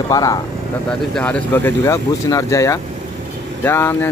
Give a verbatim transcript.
Jepara, dan tadi sudah hadir sebagai juga bus Sinar Jaya. Dan yang